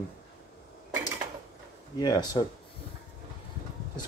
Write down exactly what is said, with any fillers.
Yeah, so this